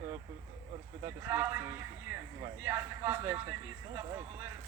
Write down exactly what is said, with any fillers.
розповідати, що як це відбувається. Ти сідаєш на крісло, да,